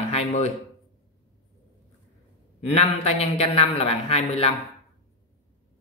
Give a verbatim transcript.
hai mươi. năm ta nhân cho năm là bằng hai mươi lăm.